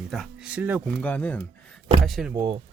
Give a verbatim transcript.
실내 공간은 사실 뭐